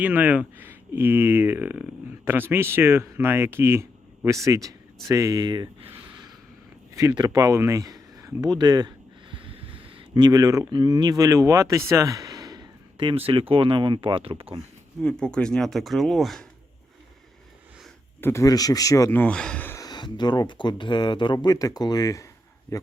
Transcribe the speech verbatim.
і трансмісією, на якій висить цей фільтр паливний, буде нівелюватися тим силіконовим патрубком. Ну і поки знято крило, тут вирішив ще одну доробку доробити, коли